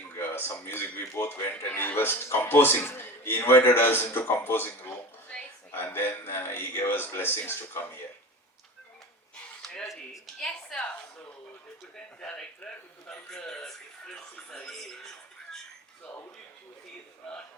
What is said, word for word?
Uh, some music, we both went and he was composing. He invited us into composing room and then uh, he gave us blessings to come here. Yes, sir. So, Deputy Director, because of the differences are here, so how do you choose his uh,